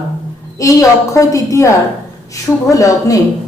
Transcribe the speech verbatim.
এই অক্ষয় তৃতীয়ার শুভ লগ্নে